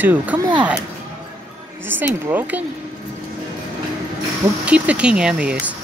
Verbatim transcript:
Two. Come on. Is this thing broken? We'll keep the king and the ace.